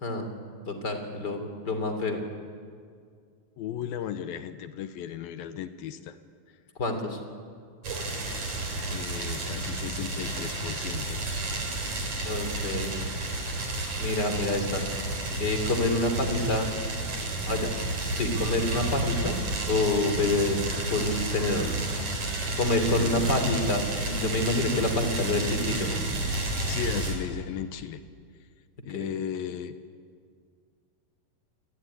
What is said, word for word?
Ah, total, lo, lo más feo. Uy, la mayoría de gente prefiere no ir al dentista. ¿Cuántos? Eh, casi sesenta y tres por ciento. Ok. Mira, mira esta. Eh, comer una pajita. Ah, ya. Sí, comer una pajita o beber con un tenedor. Comer con una pajita. Yo me imagino que la pajita lo es chiquito, ¿no? Sí, así le dicen en Chile. Ok. Eh,